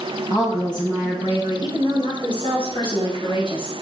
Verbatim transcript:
All girls admire bravery even though not themselves personally courageous.